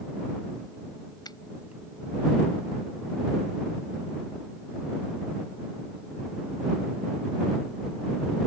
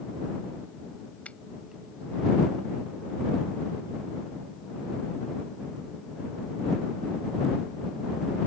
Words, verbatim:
(no speech)